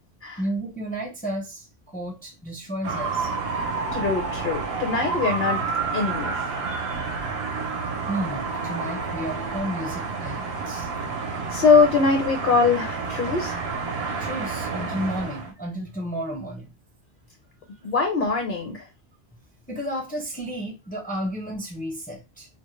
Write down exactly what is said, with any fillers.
Music unites us, quote, destroys us. True, true. Tonight we are not enemies. Hmm, tonight we are co-music nights. So tonight we call truce. Truce until morning, until tomorrow morning. Why morning? Because after sleep, the arguments reset.